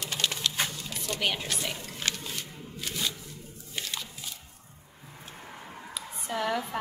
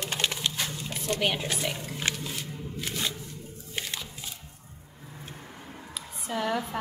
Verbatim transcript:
This will be interesting. So